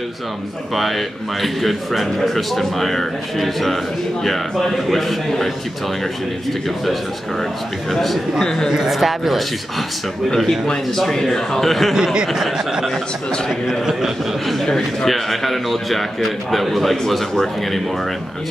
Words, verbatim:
Is um by my good friend Kristen Meyer. She's uh yeah. I wish I keep telling her she needs to give business cards because it's fabulous. She's awesome. They keep wanting the stranger call. It's supposed to figure out. Yeah, I had an old jacket that like wasn't working anymore, and I was